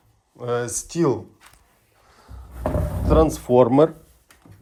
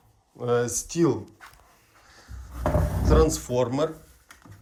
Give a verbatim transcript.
стіл трансформер.